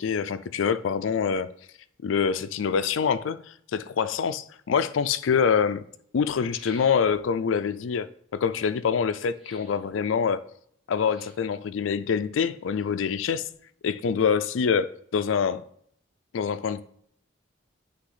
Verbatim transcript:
évoquais, enfin que tu évoques, pardon, euh, le, cette innovation un peu, cette croissance. Moi, je pense que, euh, outre justement, euh, comme vous l'avez dit, euh, enfin, comme tu l'as dit, pardon, le fait qu'on doit vraiment euh, avoir une certaine, entre guillemets, égalité au niveau des richesses et qu'on doit aussi, euh, dans un, dans un point de